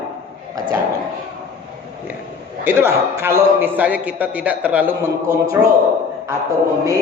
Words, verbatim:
pacaran. Ya. Itulah kalau misalnya kita tidak terlalu mengkontrol atau mem